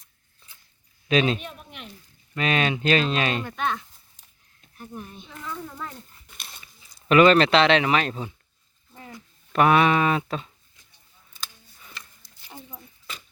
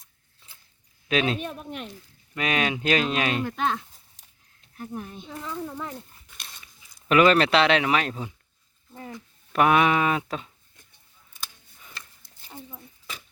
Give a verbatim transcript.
เด่นนี่แม่นเฮี้ยวใหญ่ฮักไงก็รู้ว่าแม่ตาได้หน่อไม้พุ่นปลาตัว